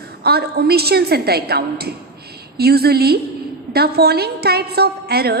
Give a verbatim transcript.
or omissions in the account. Usually, the following types of errors